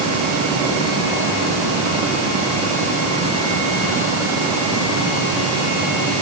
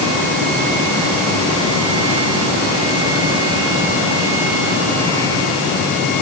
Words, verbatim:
(no speech)